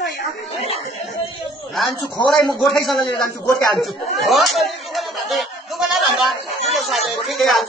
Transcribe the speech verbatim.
लान्छु खोरै म गोठैसँग लिएर जान्छु गोठे हाल्छु हो